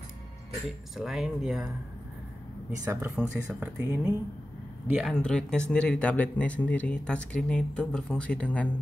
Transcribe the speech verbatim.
Jadi selain dia bisa berfungsi seperti ini, di Androidnya sendiri, di tabletnya sendiri, touchscreennya itu berfungsi dengan